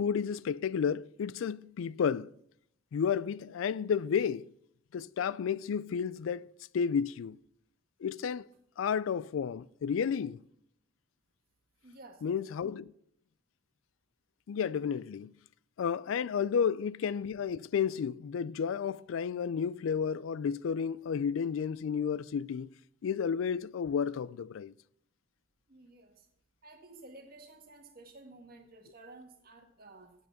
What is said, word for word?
Food is spectacular, it's a people you are with and the way the staff makes you feels that stay with you. It's an art of form. Really Yes. means how the, yeah, definitely. Uh, and although it can be uh, expensive, the joy of trying a new flavor or discovering a hidden gems in your city is always a worth of the price. Yes, I think celebrations and special moment restaurants are uh,